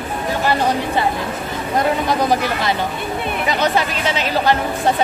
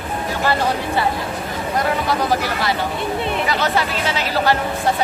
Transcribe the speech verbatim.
Ilocano on the challenge. Marunong ka ba mag-Ilocano? Hindi. Kakausapin kita ng Ilocano sa